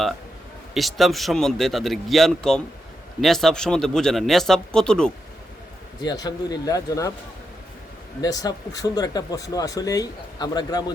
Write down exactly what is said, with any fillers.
ইসলাম সম্বন্ধে তাদের জ্ঞান কম, নেসাব সম্বন্ধে বোঝে না। নেসাব কতটুক? জি আলহামদুলিল্লাহ জনাব, নেসাব খুব সুন্দর একটা প্রশ্ন। আসলেই আমরা গ্রাম